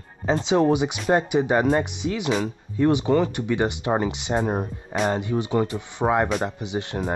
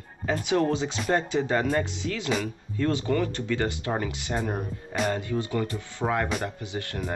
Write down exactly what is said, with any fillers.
And so it was expected that next season he was going to be the starting center and he was going to thrive at that position.